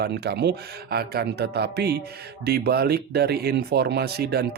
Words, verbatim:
kamu. Akan tetapi di balik dari informasi dan